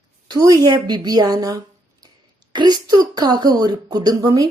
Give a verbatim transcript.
தூய பிபியானா, கிறிஸ்துவுக்காக ஒரு குடும்பமே